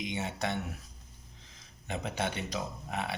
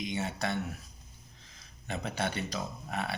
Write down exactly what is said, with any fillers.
ingatan. Dapat natin to uh,